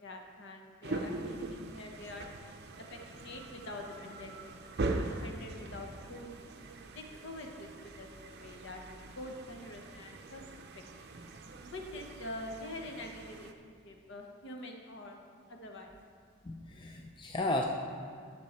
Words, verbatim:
Ya kan, and they are affectionate without dependence, independent without proof. They coexist with a spirit that is both generous and self-respecting, which is the inherent relationship, uh, human or otherwise. Yeah,